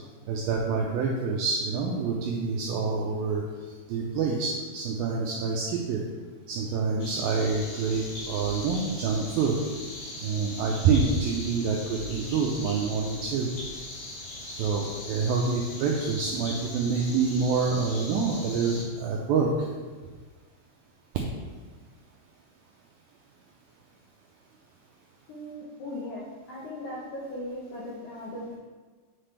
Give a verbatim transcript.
as that white breakfast, you know, routine is all over the place. Sometimes I skip it. Sometimes I crave, uh, you know, junk food. And I think cheating that could improve my morning too. So a healthy breakfast might even make me more, uh, you know, better at work. Oh yes, I think that's the same, but it, uh, the